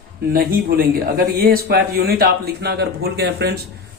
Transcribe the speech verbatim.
नहीं भूलेंगे। अगर ये स्क्वायर यूनिट आप लिखना अगर भूल गए फ्रेंड्स